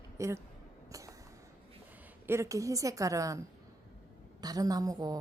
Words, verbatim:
이렇게, 이렇게 흰 색깔은 다른 나무고